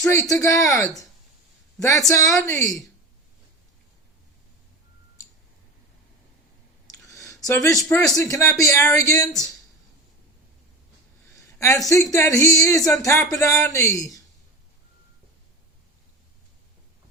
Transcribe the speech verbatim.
straight to God. That's a ani. So a rich person cannot be arrogant and think that he is on top of the ani.